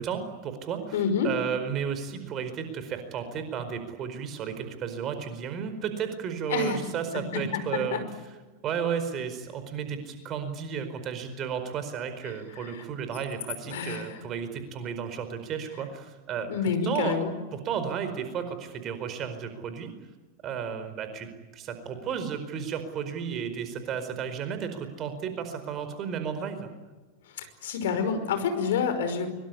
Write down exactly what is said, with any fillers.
temps pour toi, Mmh mh. heu, mais aussi pour éviter de te faire tenter par des produits sur lesquels tu passes devant et tu te dis: «Mmh, peut-être que je ça, ça peut être, heu» ouais, ouais, c'est c on te met des petits candies, heu, qu'on t'agite devant toi. C'est vrai que, pour le coup, le drive est pratique, heu, pour éviter de tomber dans le genre de piège, quoi. Heu, Mais oui, pourtant carrément. pourtant en drive, des fois, quand tu fais des recherches de produits, heu, bah, tu ça te propose plusieurs produits et des ça t'a ça t'arrive jamais d'être tenté par certains d'entre eux, même en drive? Si, carrément. En fait, déjà, bah, je